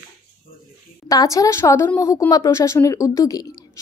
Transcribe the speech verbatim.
তাছাড়া সদর মহকুমা প্রশাসনের উদ্যোগে